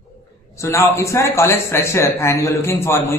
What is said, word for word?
So now if you are a college fresher and you are looking for